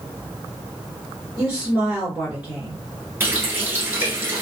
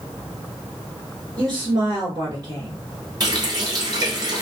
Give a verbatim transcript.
You smile, Barbicane.